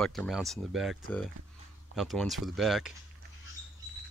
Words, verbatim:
reflector mounts in the back to mount the ones for the back.